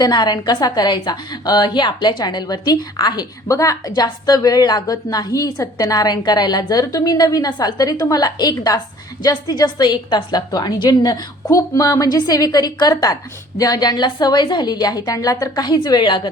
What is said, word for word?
सत्यनारायण कसा करायचा हे आपल्या चॅनलवरती आहे बघा. जास्त वेळ लागत नाही सत्यनारायण करायला. जर तुम्ही नवीन असाल तरी तुम्हाला एक तास, जास्तीत जास्त एक तास लागतो. आणि जे न खूप म्हणजे सेवेकरी करतात, ज्यांना सवय झालेली आहे त्यांना तर काहीच वेळ लागत